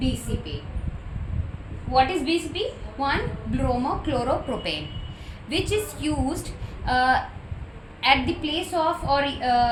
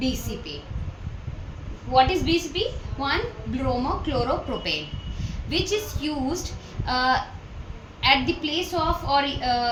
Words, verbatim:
B C P. What is B C P? one Bromochloropropane, which is used uh, at the place of or uh,